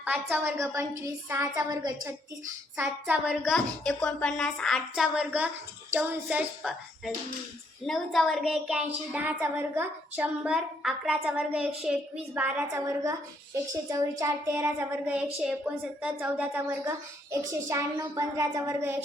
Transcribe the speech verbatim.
पाचचा वर्ग पंचवीस, सहाचा वर्ग छत्तीस, सातचा वर्ग एकोणपन्नास, आठचा वर्ग चौसष्ट, नऊचा वर्ग एक्याऐंशी, दहाचा वर्ग शंभर, अकराचा वर्ग एकशे एकवीस, बाराचा वर्ग एकशे चव्वेचाळीस, तेराचा वर्ग एकशे एकोणसत्तर, चौदाचा वर्ग एकशे शहाण्णव, पंधराचा वर्ग